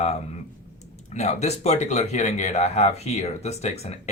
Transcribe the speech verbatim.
Um, now, this particular hearing aid I have here, this takes an